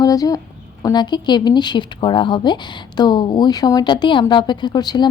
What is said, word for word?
হলো যে ওনাকে কেবিনে শিফট করা হবে। তো ওই সময়টাতেই আমরা অপেক্ষা করছিলাম